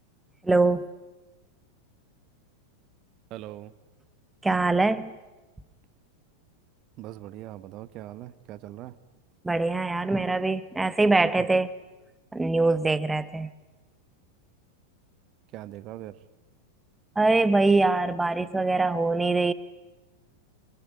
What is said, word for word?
Hello. Hello. क्या हाल है? बस बढ़िया, आप बताओ क्या हाल है, क्या चल रहा है? बढ़िया यार, मेरा भी। ऐसे ही बैठे थे, न्यूज़ देख रहे थे। क्या देखा फिर? अरे भाई यार, बारिश वगैरह हो नहीं रही।